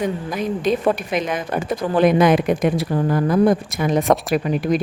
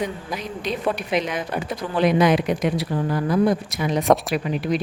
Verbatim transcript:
nine டே forty ஃபைவ்ல அடுத்த ப்ரோமோவில் என்ன இருக்குன்னு தெரிஞ்சுக்கணுன்னா நம்ம சேனலை சப்ஸ்கிரைப் பண்ணிவிட்டு வீடியோ